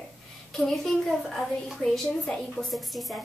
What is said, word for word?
Can you think of other equations that equal sixty-seven?